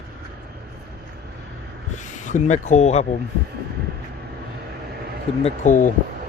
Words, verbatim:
ขึ้นแมคโครครับผมขึ้นแมคโคร